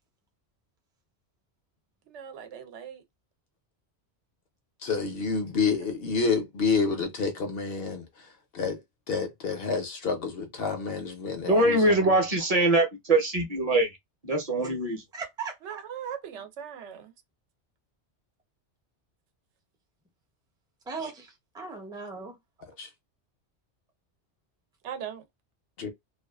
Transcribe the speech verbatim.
You know, like they late. So you be you be able to take a man that that that has struggles with time management. The only reason why she's saying that because she be late. That's the only reason. No, I be on time. Oh, I don't know. I don't.